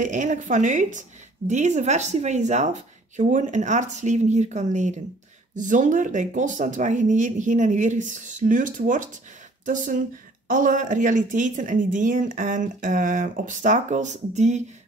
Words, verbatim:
Eigenlijk vanuit deze versie van jezelf gewoon een aards leven hier kan leiden. Zonder dat je constant heen en weer gesleurd wordt tussen alle realiteiten en ideeën en uh, obstakels die